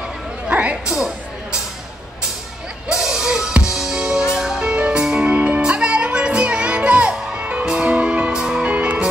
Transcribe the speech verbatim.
All right, cool.